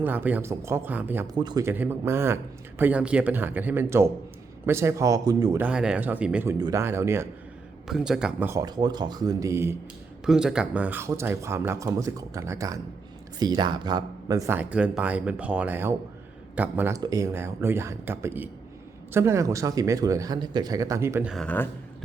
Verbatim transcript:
เราพยายามส่งข้อความพยายามพูดคุยกันให้มากๆพยายามเคลียร์ปัญหากันให้มันจบไม่ใช่พอคุณอยู่ได้แล้วชาวราศีเมถุนอยู่ได้แล้วเนี่ยเพิ่งจะกลับมาขอโทษขอคืนดีเพิ่งจะกลับมาเข้าใจความรักความรู้สึกของกันและกันสี่ดาบครับมันสายเกินไปมันพอแล้วกลับมารักตัวเองแล้วเราอย่าหันกลับไปอีกสำหรับงานของชาวราศีเมถุนหลายท่านถ้าเกิดใครก็ตามที่ปัญหา